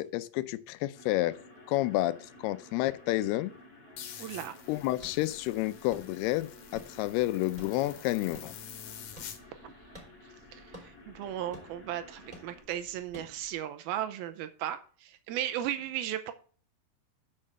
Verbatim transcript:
Est-ce que tu préfères combattre contre Mike Tyson Oula. ou marcher sur une corde raide à travers le Grand Canyon? Bon, combattre avec Mike Tyson, merci, au revoir, je ne veux pas. Mais oui, oui, oui, je pense.